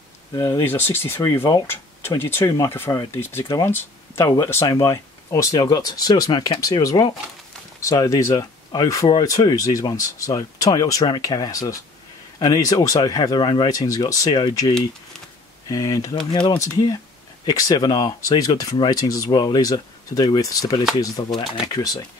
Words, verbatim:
Uh, these are sixty-three volt, twenty-two microfarad, these particular ones. They will work the same way. Obviously I've got surface mount caps here as well. So these are oh four oh twos, these ones. So tiny little ceramic capacitors. And these also have their own ratings. You've got C O G and the other ones in here, X seven R. So these got different ratings as well. These are to do with stability and stuff like that and accuracy.